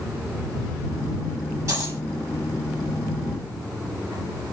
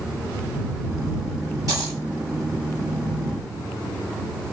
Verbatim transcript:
(no speech)